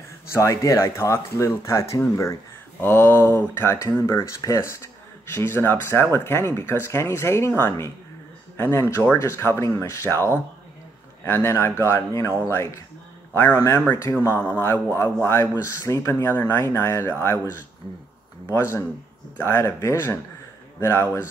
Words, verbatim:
So I did. I talked to little Tatoonberg. Oh, Tatoonberg's pissed. She's an upset with Kenny because Kenny's hating on me. And then George is coveting Michelle. And then I've got, you know, like, I remember too, Mom, I, I, I was sleeping the other night and I had, I was, wasn't, I had a vision that I was